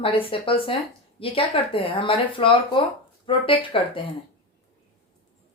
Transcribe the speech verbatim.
हमारे स्टेपल्स हैं, ये क्या करते हैं, हमारे फ्लोर को प्रोटेक्ट करते हैं।